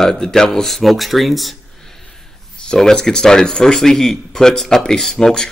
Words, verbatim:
uh, the devil's smoke screens. So let's get started. Firstly, he puts up a smoke screen.